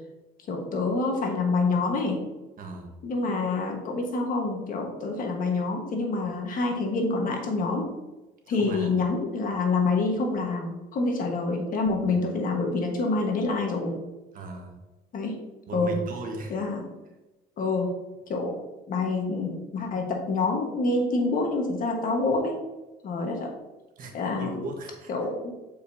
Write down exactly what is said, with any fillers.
Kiểu, tớ phải làm bài nhóm ấy, Ờ. nhưng mà cậu biết sao không? Kiểu, tớ phải làm bài nhóm, thế nhưng mà hai thành viên còn lại trong nhóm Không thì làm. nhắn là làm bài đi, không làm, không thấy trả lời. Thế là một mình tớ phải làm bởi vì là trưa mai là deadline rồi. À, Đấy, ừ, một mình tôi. thế là ừ, kiểu, bài bài tập nhóm nghe teamwork nhưng mà thực ra là teamwork ấy. Trời đất ơi! Thế là, Teamwork. kiểu